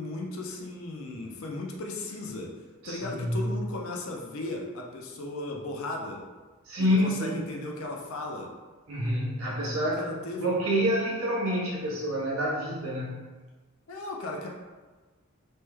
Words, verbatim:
muito assim, foi muito precisa, tá ligado? Que todo mundo começa a ver a pessoa borrada, sim, não consegue entender o que ela fala. Uhum. A pessoa ela teve... bloqueia literalmente a pessoa, né, da vida, né? É, o cara quer